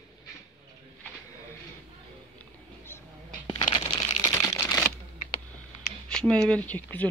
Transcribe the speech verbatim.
Şu meyveli kek güzel